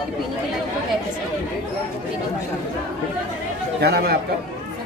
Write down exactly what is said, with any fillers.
पीने के लिए तो क्या नाम है आपका?